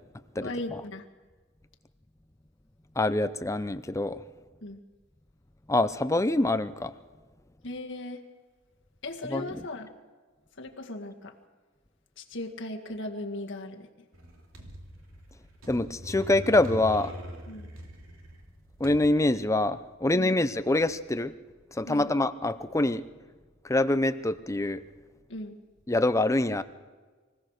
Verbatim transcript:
あったりとかあるやつがあんねんけど、うん、あ、サバゲーもあるんか。えー、え、それはさ、それこそなんか地中海クラブ味があるね。でも地中海クラブは、うん、俺のイメージは俺のイメージで俺が知ってるそのたまたま、あ、ここにクラブメッドっていう宿があるんや